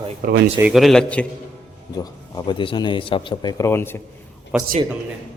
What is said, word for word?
સફાઈ કરવાની સહી કરેલા જ છે. જો આ બધી છે ને એ સાફ સફાઈ કરવાની છે. પછી તમને